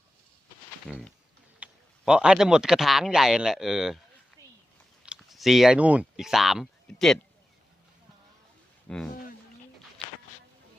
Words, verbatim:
เพราะให้จะหมดกระถางใหญ่แหละเออสี่ไอ้นู่นอีกสามเจ็ดอืม